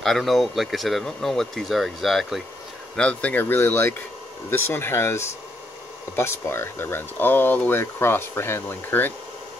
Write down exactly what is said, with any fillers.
I don't know, like I said, I don't know what these are exactly. Another thing I really like, this one has a bus bar that runs all the way across for handling current.